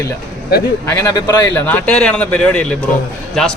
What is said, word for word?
ഇല്ല, അങ്ങനെ അഭിപ്രായം ഇല്ല. നാട്ടുകാരാണെന്ന പരിപാടിയല്ലേ ബ്രോ.